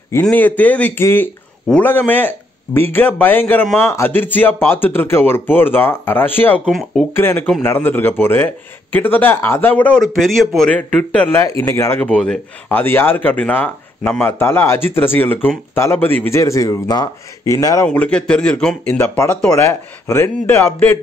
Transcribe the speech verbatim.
இன்னைய தேதிக்கு உலகமே மிக பயங்கரமாக அதிர்ச்சியாக பார்த்துட்டு இருக்க ஒரு போர் தான் ரஷ்யாவுக்கும் உக்ரைனுக்கும் நடந்துட்டு இருக்க போர். கிட்டத்தட்ட அதை விட ஒரு பெரிய போர் ட்விட்டரில் இன்றைக்கி நடக்க போகுது. அது யாருக்கு அப்படின்னா நம்ம தல அஜித் ரசிகர்களுக்கும் தளபதி விஜய் ரசிகர்களுக்கும் தான். இந்நேரம் உங்களுக்கே தெரிஞ்சிருக்கும் இந்த படத்தோட ரெண்டு அப்டேட்